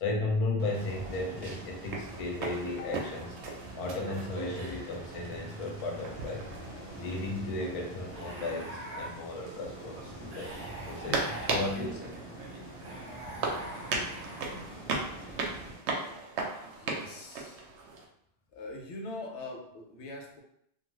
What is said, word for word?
So I conclude by saying that when ethics guide daily actions, water conservation becomes a natural part of life, leading to a better, more balanced, and more responsible society. So what do you say? Yes. Uh, you know, uh, we have